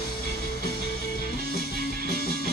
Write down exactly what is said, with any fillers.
(no speech)